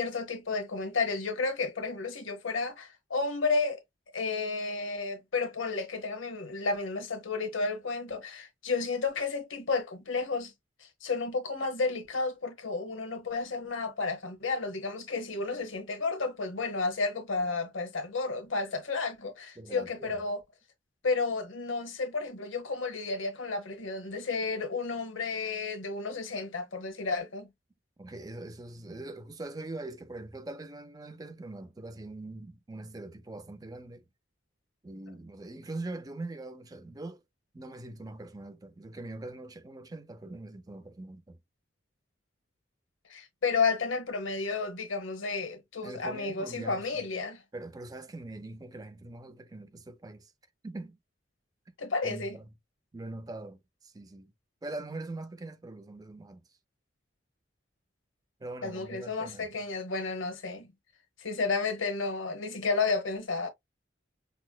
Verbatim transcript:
cierto tipo de comentarios. Yo creo que, por ejemplo, si yo fuera hombre, eh, pero ponle que tenga mi- la misma estatura y todo el cuento, yo siento que ese tipo de complejos son un poco más delicados porque uno no puede hacer nada para cambiarlos. Digamos que si uno se siente gordo, pues bueno, hace algo para, para estar gordo, para estar flaco. Sí, o qué, Exacto. pero, pero no sé, por ejemplo, yo cómo lidiaría con la presión de ser un hombre de uno sesenta por decir algo. Ok, eso, eso es, eso- justo a eso iba, y es que, por ejemplo, tal vez no, no en el peso, pero en la altura sí un, un estereotipo bastante grande. Y no sé, incluso yo, yo me he llegado mucho, yo no me siento una persona alta. Eso que mido casi un och- un ochenta, pero no me siento una persona alta. Pero alta en el promedio, digamos, de En tus el promedio amigos y colombiano, sí. familia. Pero, pero sabes que en Medellín como que la gente es más alta que en el resto del país. ¿Te Lo he parece? notado. Lo he notado, sí, sí. Pues las mujeres son más pequeñas, pero los hombres son más altos. Pero bueno, Las volviendo mujeres al son más tema. pequeñas. Bueno, no sé. Sinceramente, no, ni siquiera lo había pensado.